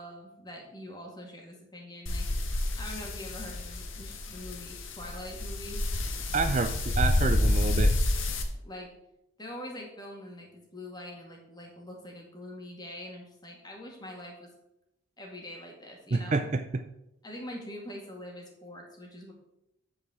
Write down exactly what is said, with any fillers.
love that you also share this opinion. Like, I don't know if you ever heard of the movie Twilight movies. I heard, I've heard of them a little bit. Like, they're always like filmed in like this blue light and like like it looks like a gloomy day, and I'm just like, I wish my life was every day like this, you know? I think my dream place to live is Forks, which is